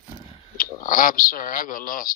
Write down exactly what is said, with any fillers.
I'm sorry, I got lost.